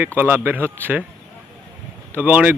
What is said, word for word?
কলা বের হচ্ছে, তবে অনেক